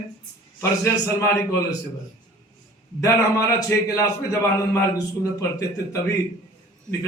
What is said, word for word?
President Salmani college से बना। डर हमारा छह क्लास में जब आनंद मार्ग स्कूल में पढ़ते थे तभी